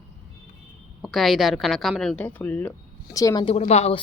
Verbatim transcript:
ఒక ఐదారు కనకాంబరాలు ఉంటాయి. ఫుల్ చేమంతి కూడా బాగా